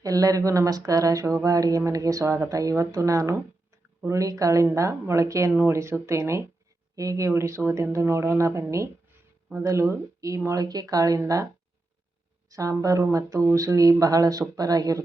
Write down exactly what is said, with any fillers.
ಎಲ್ಲರಿಗೂ ನಮಸ್ಕಾರ. ಶೋಭಾ ಅಡುಗೆ ಮನೆಗೆ ಸ್ವಾಗತ. ಇವತ್ತು ನಾನು ಹುರುಳಿಕಾಳಿಂದ ಮೊಳಕೆಯನ್ನು ಉಳಿಸುತ್ತೇನೆ. ಹೇಗೆ ಉಳಿಸುವುದೆಂದು ನೋಡೋಣ ಬನ್ನಿ. ಮೊದಲು ಈ ಮೊಳಕೆ ಕಾಳಿಂದ ಸಾಂಬಾರು ಮತ್ತು ಉಸುಳಿ ಬಹಳ ಸೂಪರ್ ಆಗಿರುತ್ತೆ.